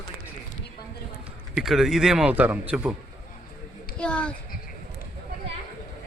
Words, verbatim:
ఇక్కడ ఇదేం అవతారం చెప్పు?